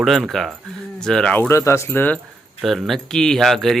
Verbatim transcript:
आवडन का? जर आवडत असलं तर नक्की ह्या गरीब